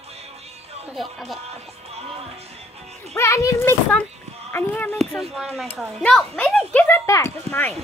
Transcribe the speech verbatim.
Okay, okay, okay. Wait, I need to make some. I need to make some. Here's one of my colors. No, maybe give that back. That's mine.